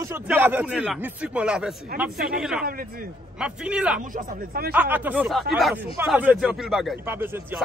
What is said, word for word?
Mystiquement la version. M'a fini là. M'a fini là. Attention. Ça veut dire pile bagaille. Il pas besoin de dire.